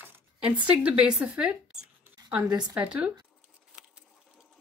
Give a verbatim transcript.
and stick the base of it on this petal.